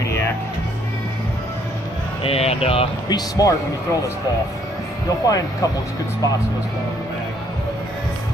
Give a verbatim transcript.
And uh, be smart when you throw this ball. You'll find a couple of good spots in this ball.